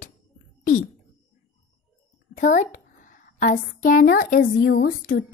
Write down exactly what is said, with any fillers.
T. Third, a scanner is used to